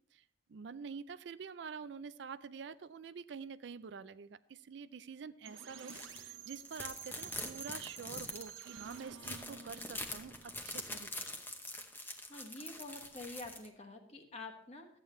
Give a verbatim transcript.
मन नहीं था फिर भी हमारा उन्होंने साथ दिया है तो उन्हें भी कहीं न कहीं बुरा लगेगा। इसलिए डिसीज़न ऐसा लो जिस पर आप कहते हैं ना पूरा श्योर हो कि हाँ, मैं इस चीज़ को कर सकता हूँ अच्छे तरीके से। हाँ, ये बहुत सही आपने कहा कि आप ना